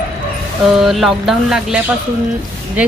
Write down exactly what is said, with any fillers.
lockdown लागल्यापासून जे